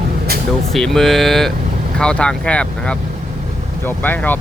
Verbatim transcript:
ดูฝีมือเข้าทางแคบนะครับจบไหมรอบ